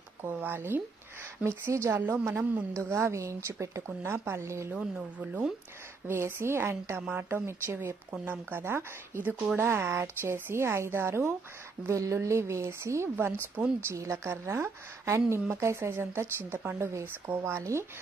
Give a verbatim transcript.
కలుపుకోవాలి. మిక్సీ జార్లో మనం ముందుగా వేయించి పెట్టుకున్న పల్లీలు, నువ్వులు వేసి అండ్ టమాటో మిర్చి వేపుకున్నాం కదా, ఇది కూడా యాడ్ చేసి ఐదారు వెల్లుల్లి వేసి వన్ స్పూన్ జీలకర్ర అండ్ నిమ్మకాయ సైజ్ అంతా చింతపండు వేసుకోవాలి.